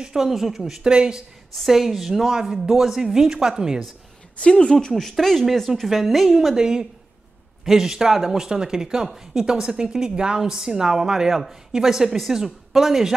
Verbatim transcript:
registrou nos últimos três, seis, nove, doze, vinte e quatro meses. Se nos últimos três meses não tiver nenhuma D I registrada mostrando aquele campo, então você tem que ligar um sinal amarelo e vai ser preciso planejar